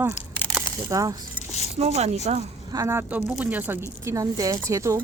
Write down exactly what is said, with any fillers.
제가 스노바니가 하나 또 묵은 녀석이 있긴 한데 쟤도